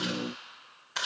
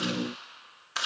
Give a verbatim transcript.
(no speech)